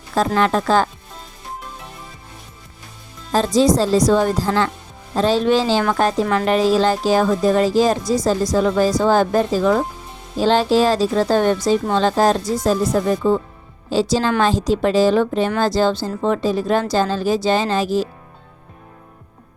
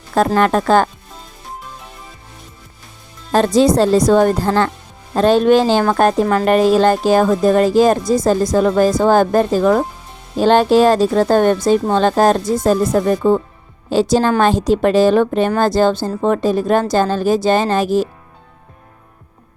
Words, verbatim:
ಕರ್ನಾಟಕ. ಅರ್ಜಿ ಸಲ್ಲಿಸುವ ವಿಧಾನ. ರೈಲ್ವೆ ನೇಮಕಾತಿ ಮಂಡಳಿ ಇಲಾಖೆಯ ಹುದ್ದೆಗಳಿಗೆ ಅರ್ಜಿ ಸಲ್ಲಿಸಲು ಬಯಸುವ ಅಭ್ಯರ್ಥಿಗಳು ಇಲಾಖೆಯ ಅಧಿಕೃತ ವೆಬ್ಸೈಟ್ ಮೂಲಕ ಅರ್ಜಿ ಸಲ್ಲಿಸಬೇಕು. ಹೆಚ್ಚಿನ ಮಾಹಿತಿ ಪಡೆಯಲು ಪ್ರೇಮಾ ಜಾಬ್ಸ್ ಇನ್ಫೋ ಟೆಲಿಗ್ರಾಮ್ ಚಾನಲ್ಗೆ ಜಾಯ್ನ್ ಆಗಿ.